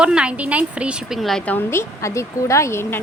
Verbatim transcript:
Four ninety nine free షిప్పింగ్లో అయితే ఉంది. అది కూడా ఏంటంటే